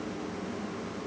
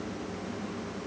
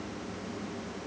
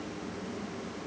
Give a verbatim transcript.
(no speech)